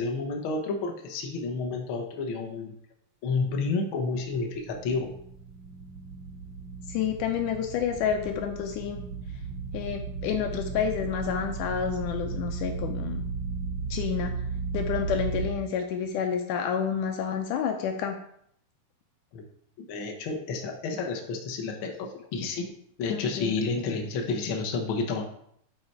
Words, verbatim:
de un momento a otro, porque sí, de un momento a otro dio un, un brinco muy significativo. Sí, también me gustaría saber de pronto si eh, en otros países más avanzados, no los, no sé, como China, de pronto la inteligencia artificial está aún más avanzada que acá. De hecho, esa, esa respuesta sí la tengo. Y sí, de hecho, sí, la inteligencia artificial está un poquito